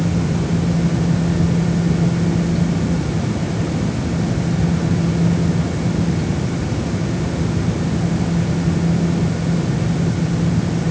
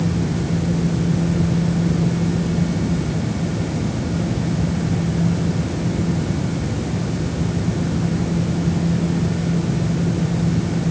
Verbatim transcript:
(no speech)